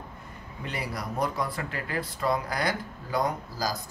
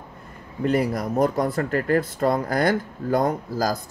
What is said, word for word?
मिलेगा, मोर concentrated, strong and long last.